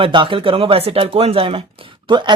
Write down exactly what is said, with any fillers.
मैं दाखिल करूंगा वो एसिटाइल कोएंजाइम है। तो